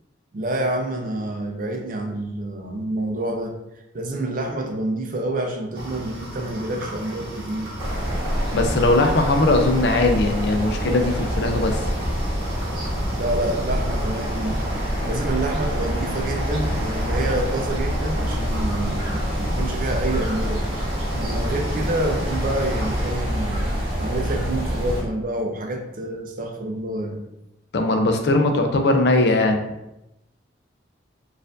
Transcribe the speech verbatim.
لا يا عم، انا بعدني عن ال- عن الموضوع ده. لازم اللحمه تبقى نظيفه قوي عشان تضمن ان انت ما يجيلكش امراض كتير. بس لو لحمة حمرا أظن عادي، يعني المشكلة دي في الفراخ بس. لا لا، اللحمه كمان لازم اللحمه تبقى نظيفه جدا، وهي طازه جدا عشان ما ما يكونش فيها اي امراض. أما غير كده ممكن بقى يعني فاهم، عملت لك موت في بطنك بقى وحاجات استغفر الله يعني. طب ما البسطرمة تعتبر نية يعني.